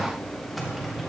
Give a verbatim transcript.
(no speech)